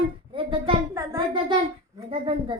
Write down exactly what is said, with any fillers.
Reddadan, reddadan, reddadan,